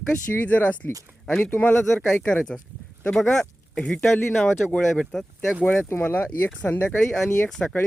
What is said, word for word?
शिळी जर असली आणि तुम्हाला जर काही करायचं असलं तर बघा हिटाली नावाच्या गोळ्या भेटतात. त्या गोळ्या तुम्हाला एक संध्याकाळी आणि एक सकाळी